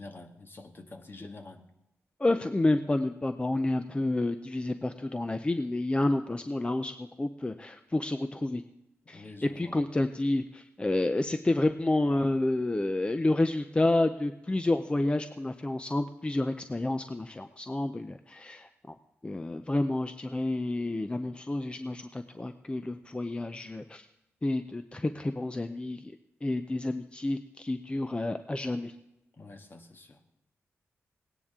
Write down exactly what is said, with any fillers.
Général, une sorte de quartier général. Euh, f- même pas, même pas. Bah, on est un peu euh, divisé partout dans la ville, mais il y a un emplacement là, on se regroupe euh, pour se retrouver. Oui, Et je puis, vois. comme tu as dit, euh, c'était vraiment euh, le résultat de plusieurs voyages qu'on a fait ensemble, plusieurs expériences qu'on a fait ensemble. Donc, euh, vraiment, je dirais la même chose et je m'ajoute à toi que le voyage fait de très très bons amis et des amitiés qui durent euh, à jamais. Ouais, ça, c'est sûr.